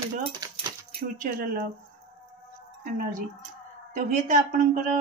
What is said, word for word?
स्थिर future love energy तो हुए तो आपणकर